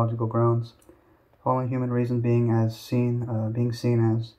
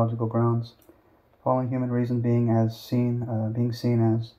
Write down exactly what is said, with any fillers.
logical grounds. The following human reason being as seen, uh, being seen as